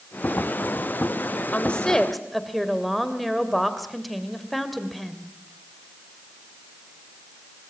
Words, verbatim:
On the sixth appeared a long, narrow box containing a fountain pen.